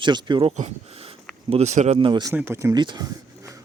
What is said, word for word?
Через півроку буде середина весни, потім літо.